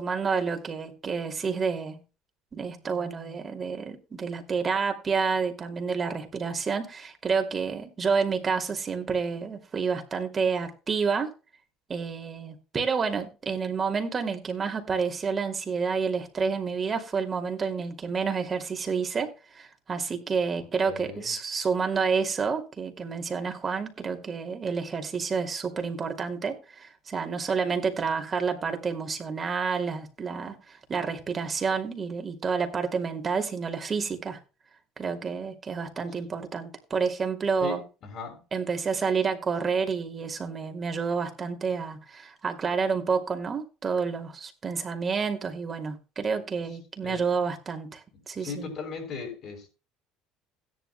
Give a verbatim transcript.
Sumando a lo que, que decís de, de esto, bueno, de, de- de la terapia, de también de la respiración, creo que yo en mi caso siempre fui bastante activa, eh, pero bueno, en el momento en el que más apareció la ansiedad y el estrés en mi vida fue el momento en el que menos ejercicio hice. Así que creo que Ok. sumando a eso que, que menciona Juan, creo que el ejercicio es súper importante. O sea, no solamente trabajar la parte emocional, la, la- la respiración y, y toda la parte mental, sino la física. Creo que, que es bastante importante. Por Sí, ejemplo, ajá. empecé a salir a correr y eso me, me ayudó bastante a, a aclarar un poco, ¿no? Todos los pensamientos y bueno, creo que, que me Sí, ayudó bastante. Sí, sí, sí. totalmente.